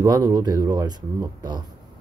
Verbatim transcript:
기반으로 되돌아갈 수는 없다.